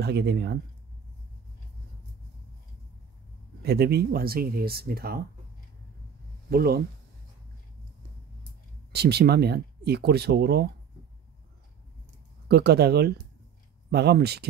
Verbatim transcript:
하게 되면 매듭이 완성이 되겠습니다. 물론 심심하면 이 고리 속으로 끝가닥을 마감을 시켜